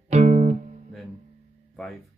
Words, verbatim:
then five.